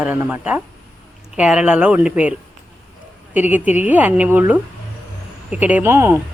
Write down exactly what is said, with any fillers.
అన్నమాట. కేరళలో ఉండిపోయారు. తిరిగి తిరిగి అన్ని ఊళ్ళు. ఇక్కడేమో